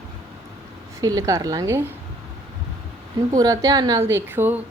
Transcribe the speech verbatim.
Fill ਕਰ ਲਾਂਗੇ। ਇਹਨੂੰ ਪੂਰਾ ਧਿਆਨ ਨਾਲ ਦੇਖਿਓ